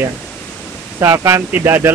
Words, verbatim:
Ya. Misalkan tidak ada